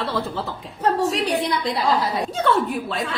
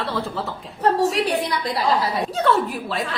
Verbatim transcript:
等我逐一讀嘅。佢 movie 先啦，俾大家睇睇。呢個穴位排